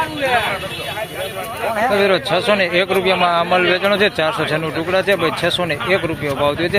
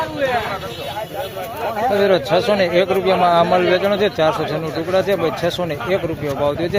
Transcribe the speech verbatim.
છસો ને એક રૂપિયામાં અમલ વેચાણો છે. ચારસો છન્નું ટુકડા છે ભાઈ. છસો ને એક રૂપિયા ભાવ થયો છે.